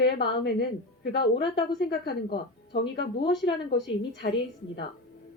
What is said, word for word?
그의 마음에는 그가 옳았다고 생각하는 것, 정의가 무엇이라는 것이 이미 자리에 있습니다.